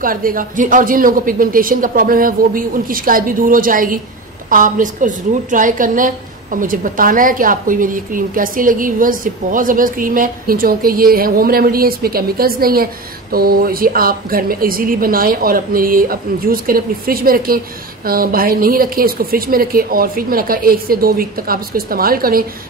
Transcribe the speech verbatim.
कर देगा। और जिन लोगों को पिगमेंटेशन का प्रॉब्लम है वो भी, उनकी शिकायत भी दूर हो जाएगी। तो आपने इसको जरूर ट्राई करना है और मुझे बताना है कि आपको मेरी ये क्रीम कैसी लगी। बस ये बहुत जबरदस्त क्रीम है, क्योंकि ये है होम रेमेडी है, इसमें केमिकल्स नहीं है, तो ये आप घर में इजीली बनाएं और अपने ये अपने यूज करें, अपनी फ्रिज में रखें, बाहर नहीं रखें, इसको फ्रिज में रखें और फ्रिज में रखकर एक से दो वीक तक आप इसको इस्तेमाल करें।